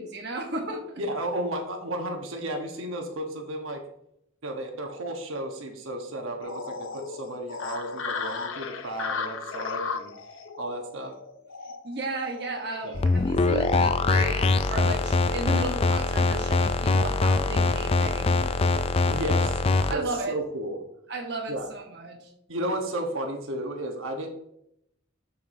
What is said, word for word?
you know? Yeah, oh, one hundred percent. Yeah, have you seen those clips of them, like, you know, they, their whole show seems so set up, and it looks like they put so many hours into like running through the crowd and everything and all that stuff. Yeah, yeah. Um, have you seen that? Or like in the middle of the concert, they're showing people how they made Yes. I love it. So cool. I love it yeah. so much. You know what's so funny too is I didn't.